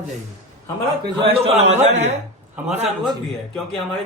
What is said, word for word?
हमारा हमारा अनुभव भी है, क्योंकि हमारे